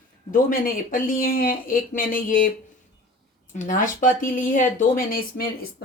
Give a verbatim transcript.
दो मैंने एप्पल लिए हैं, एक मैंने ये नाशपाती ली है, दो मैंने इसमें इस